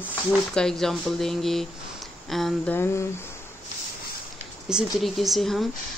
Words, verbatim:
Food का example देंगे। And then इसी तरीके से हम